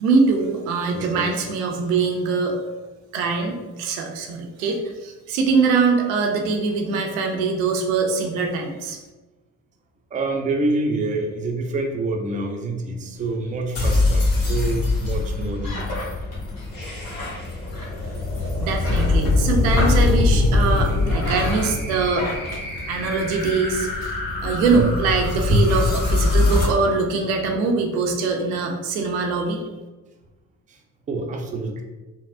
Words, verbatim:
Me too. Uh, it reminds me of being a kind, so- sorry, kid, sitting around uh, the T V with my family. Those were simpler times. Um, they really were. It's a different world now, isn't it? So much faster, so much more digital. Definitely. Sometimes I wish, uh, like I miss the analogy days. Uh, you know, like the feel of a physical book or looking at a movie poster in a cinema lobby. Oh, absolutely.